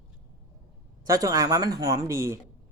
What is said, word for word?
ชาวจงอางว่ามันหอมดี